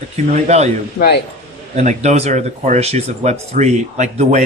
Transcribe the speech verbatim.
accumulate value. Right. And like those are the core issues of Web three, like the way